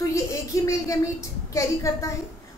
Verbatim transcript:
तो ये एक ही मेल गैमीट कैरी करता है